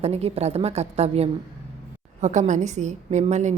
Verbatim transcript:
అతనికి ప్రథమ కర్తవ్యం. ఒక మనిషి మిమ్మల్ని